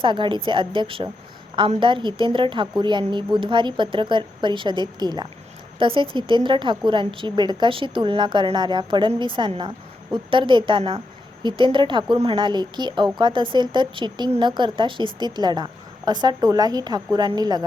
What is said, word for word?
आघाडीचे अध्यक्ष आमदार हितेंद्र ठाकूर यांनी बुधवारी पत्रकार परिषदेत केला. तसेच हितेंद्र ठाकूरांची बेडकाशी तुलना करणाऱ्या फडणवीसांना उत्तर देताना हितेंद्र ठाकूर म्हणाले की औकात असेल तर चिटिंग न करता शिस्तीत लढा, असा टोलाही ठाकूरांनी लगावला.